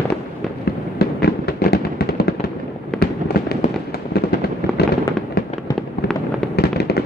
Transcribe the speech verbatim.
(no speech)